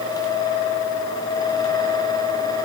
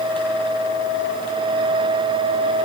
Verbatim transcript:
(no speech)